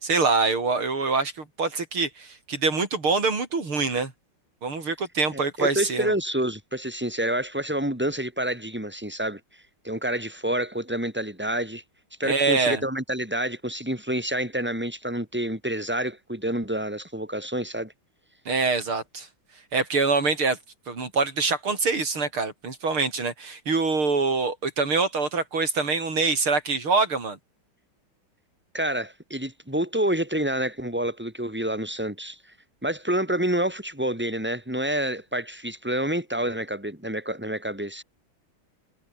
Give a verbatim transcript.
Sei lá, eu, eu, eu acho que pode ser que, que dê muito bom, dê muito ruim, né? Vamos ver com o tempo aí que Eu vai tô ser. esperançoso, pra ser sincero. Eu acho que vai ser uma mudança de paradigma, assim, sabe? Tem um cara de fora com outra mentalidade. Espero que consiga ter É, uma mentalidade, consiga influenciar internamente pra não ter um empresário cuidando da- das convocações, sabe? é, exato. É, porque normalmente é, não pode deixar acontecer isso, né, cara? Principalmente, né? E o e também outra, outra coisa também, o Ney, será que joga, mano? Cara, ele voltou hoje a treinar, né, com bola, pelo que eu vi lá no Santos. Mas o problema pra mim não é o futebol dele, né? Não é a parte física, o problema é mental na minha cabe na minha, na minha cabeça.